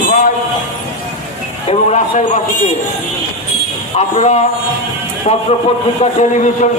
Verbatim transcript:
এবং রাজশাহীবাসীকে আপনারা পত্র পত্রিকা টেলিভিশন